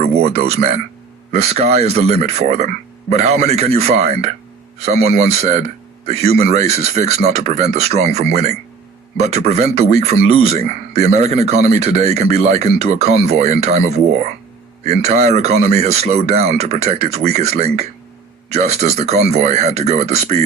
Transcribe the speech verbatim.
reward those men. The sky is the limit for them. But how many can you find? Someone once said, the human race is fixed not to prevent the strong from winning, but to prevent the weak from losing. The American economy today can be likened to a convoy in time of war. The entire economy has slowed down to protect its weakest link, just as the convoy had to go at the speed